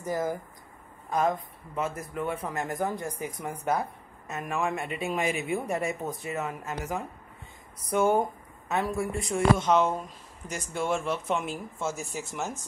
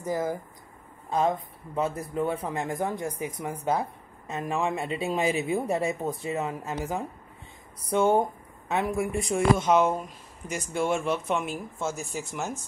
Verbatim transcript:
There, I've bought this blower from Amazon just six months back, and now I'm editing my review that I posted on Amazon. So I'm going to show you how this blower worked for me for these six months.